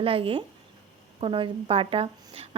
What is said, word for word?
লাগে কোনো বাটা